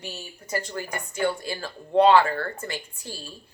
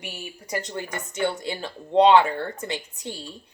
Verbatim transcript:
be potentially distilled in water to make tea.